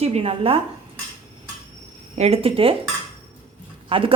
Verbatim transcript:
இப்படி நல்லா எடுத்துட்டு அதுக்கு